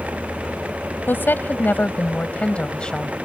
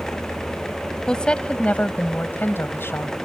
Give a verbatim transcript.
Cosette had never been more tender with Jean.